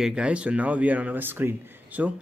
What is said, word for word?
Okay guys, so now we are on our screen. So